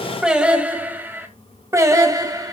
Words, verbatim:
(no speech)